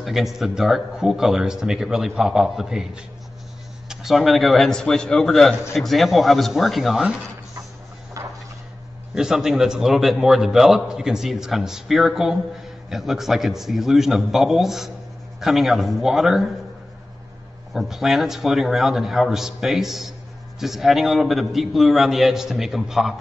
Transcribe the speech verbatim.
against the dark, cool colors to make it really pop off the page. So I'm going to go ahead and switch over to example I was working on. Here's something that's a little bit more developed. You can see it's kind of spherical. It looks like it's the illusion of bubbles coming out of water or planets floating around in outer space. Just adding a little bit of deep blue around the edge to make them pop.